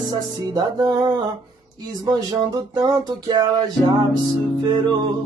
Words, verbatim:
Essa cidadã, esbanjando tanto que ela já me superou.